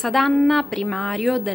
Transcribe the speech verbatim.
Sadanna primario